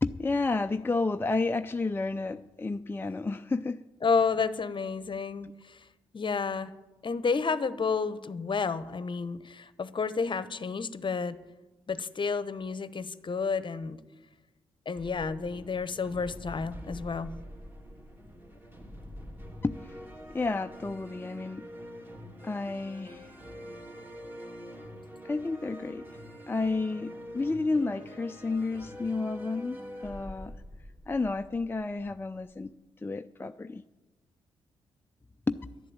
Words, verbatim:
Yeah, the gold. I actually learned it in piano. Oh, that's amazing. Yeah. And they have evolved well. I mean, of course they have changed, but but still the music is good, and and yeah, they they are so versatile as well. Yeah, totally. I mean, I I think they're great. I really didn't like her singer's new album, but I don't know. I think I haven't listened to it properly.